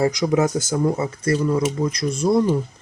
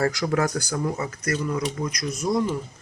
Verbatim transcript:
А якщо брати саму активну робочу зону,